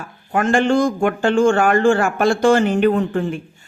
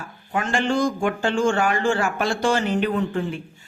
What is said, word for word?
కొండలు గుట్టలు రాళ్ళు రప్పలతో నిండి ఉంటుంది.